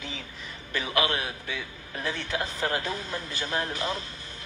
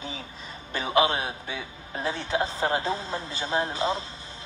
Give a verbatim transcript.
بالأرض، الذي تأثر دوما بجمال الأرض